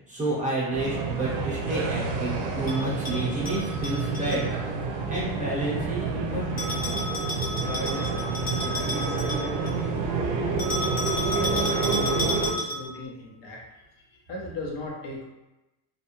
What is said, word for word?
So I rest but stay active. Too much laziness feels bad, and balance is important. Balance keeps routine intact. Health does not take